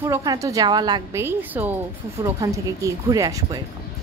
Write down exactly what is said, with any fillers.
ফুফুর ওখানে তো যাওয়া লাগবেই, সো ফুফুর ওখান থেকে গিয়ে ঘুরে আসবো এরকম।